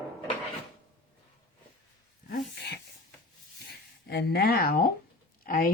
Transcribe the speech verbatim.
Okay. And now I